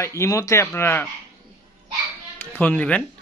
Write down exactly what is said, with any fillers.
ইমোতে আপনারা ফোন দিবেন।